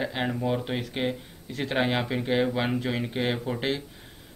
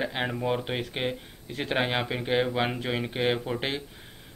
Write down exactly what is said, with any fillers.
And more. तो इसके इसी तरह यहाँ पे इनके वन जो इनके फोर्टी